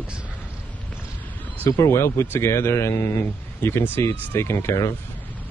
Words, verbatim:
Super well put together, and you can see it's taken care of.